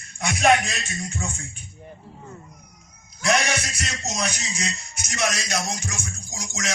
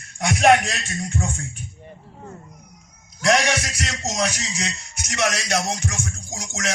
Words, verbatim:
atlande ethi umprofit ngeke sithi inkunga shinje silibale indaba umprofit uNkulunkulu